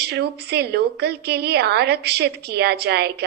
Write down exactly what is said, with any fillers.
रूप से लोकल के लिए आरक्षित किया जाएगा।